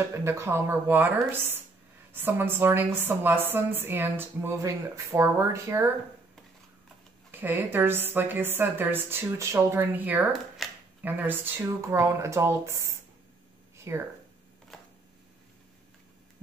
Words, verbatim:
into calmer waters. Someone's learning some lessons and moving forward here. Okay, there's, like I said, there's two children here, and there's two grown adults here.